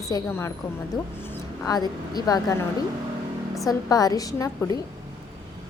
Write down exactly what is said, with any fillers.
ಈಸಿಯಾಗಿ ಮಾಡ್ಕೊಬೋದು. ಅದಕ್ಕೆ ಇವಾಗ ನೋಡಿ ಸ್ವಲ್ಪ ಅರಿಶಿನ ಪುಡಿ,